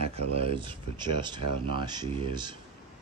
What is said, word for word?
accolades for just how nice she is.